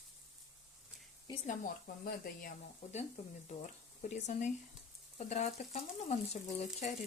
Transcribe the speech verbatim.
Після моркви ми даємо один помідор, порізаний квадратиками. Ну, в мене ще були черрі,